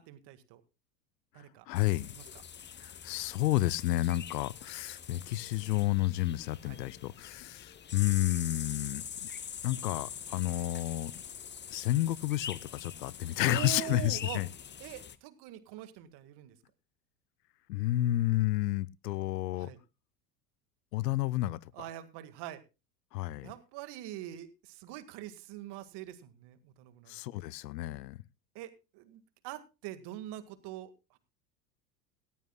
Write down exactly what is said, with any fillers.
てみたい人、誰かはい。いますか？そうですね、なんか、歴史上の人物で会ってはい。みたい人。うーん、なんか、あの、戦国武将とかちょっと会ってみたいかもしれないでおお、あ、すね。え、特にこの人みたいないるんですか？うーんと、はい。織田信長とあ、か。やっぱり、はい。はい。やっぱり、すごいカリスマ性ですもんね、織田信長。そうですよね。え、う会ってどんなこと